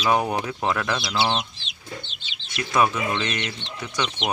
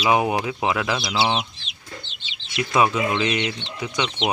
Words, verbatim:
lâu cái quả đã đỡ là nó chỉ to gần rồi lên tới giờ quả